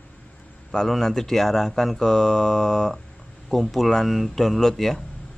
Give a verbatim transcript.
lalu nanti diarahkan ke kumpulan download ya.